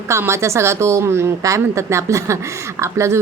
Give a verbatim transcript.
कामाचा सगळा तो काय म्हणतात ना आपला आपला जो